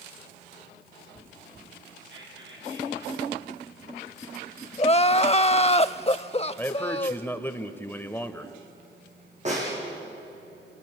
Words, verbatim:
I have heard she's not living with you any longer.